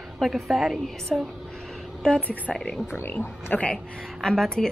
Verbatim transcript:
like a fatty, so that's exciting for me. Okay, I'm about to get